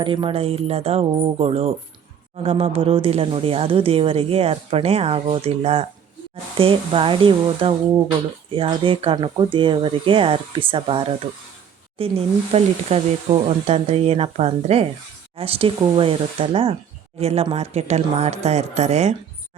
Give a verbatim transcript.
ಪರಿಮಳ ಇಲ್ಲದ ಹೂವುಗಳು ಘಮ ಬರುವುದಿಲ್ಲ ನೋಡಿ, ಅದು ದೇವರಿಗೆ ಅರ್ಪಣೆ ಆಗೋದಿಲ್ಲ. ಮತ್ತು ಬಾಡಿ ಹೋದ ಹೂವುಗಳು ಯಾವುದೇ ಕಾರಣಕ್ಕೂ ದೇವರಿಗೆ ಅರ್ಪಿಸಬಾರದು. ಮತ್ತು ನೆನಪಲ್ಲಿ ಇಟ್ಕೋಬೇಕು ಅಂತಂದರೆ ಏನಪ್ಪ ಅಂದರೆ ಪ್ಲಾಸ್ಟಿಕ್ ಹೂವು ಇರುತ್ತಲ್ಲ, ಎಲ್ಲ ಮಾರ್ಕೆಟಲ್ಲಿ ಮಾರ್ತಾ ಇರ್ತಾರೆ.